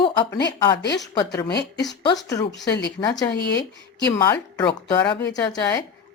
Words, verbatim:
तो अपने आदेश पत्र में स्पष्ट रूप से लिखना चाहिए कि माल ट्रक द्वारा भेजा जाए